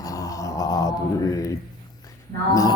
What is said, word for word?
하나, 둘, 나